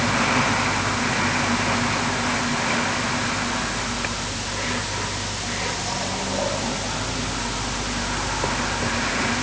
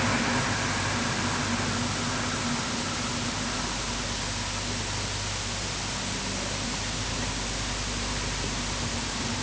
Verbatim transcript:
(no speech)